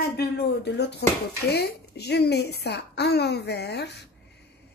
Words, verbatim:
De l'eau de l'autre côté, je mets ça à l'envers